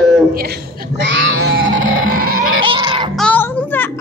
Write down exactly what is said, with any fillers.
Yeah.